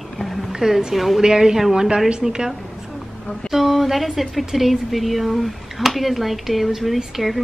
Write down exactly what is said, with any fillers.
because mm-hmm. you know they already had one daughter sneak out. So. Okay. So that is it for today's video. I hope you guys liked it. It was really scary for me.